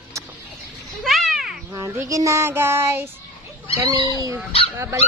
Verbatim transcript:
Hindi na guys. Kami babalik